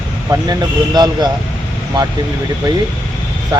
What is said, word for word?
పన్నెండు బృందాలుగా మా టీంలు విడిపోయి